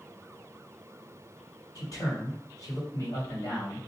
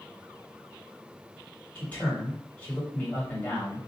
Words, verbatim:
She turned, she looked me up and down,